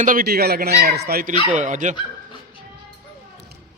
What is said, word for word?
ਇਹਦਾ ਵੀ ਟੀਕਾ ਲੱਗਣਾ ਯਾਰ ਸਤਾਈ ਤਰੀਕ ਹੋ ਅੱਜ